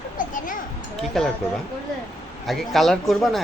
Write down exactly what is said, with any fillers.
কি কালার করবা? আগে কালার করবা না